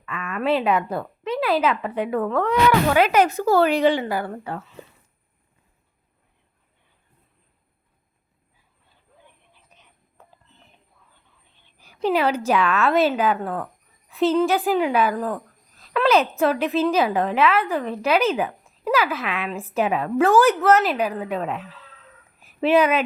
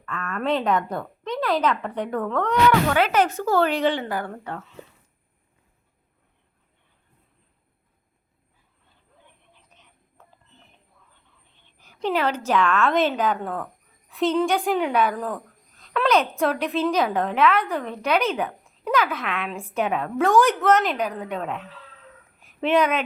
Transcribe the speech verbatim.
ആമയുണ്ടായിരുന്നു. പിന്നെ അതിൻ്റെ അപ്പുറത്തേട്ട് പോകുമ്പോൾ വേറെ കുറേ ടൈപ്സ് കോഴികളുണ്ടായിരുന്നു കേട്ടോ. പിന്നെ അവിടെ ജാവ ഉണ്ടായിരുന്നു, ഫിഞ്ചസിൻ്റെ ഉണ്ടായിരുന്നു. നമ്മൾ എക്സോട്ടി ഫിഞ്ച് ഉണ്ടാവില്ല, അത് വിട്ടാണ് ഇത്. ഇന്നാട്ട് ഹാംസ്റ്റർ, ബ്ലൂ ഇഗ്വാന ഉണ്ടായിരുന്നിട്ട് ഇവിടെ. പിന്നെ